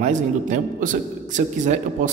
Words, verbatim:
mais ainda o tempo. Se eu, se eu quiser, eu posso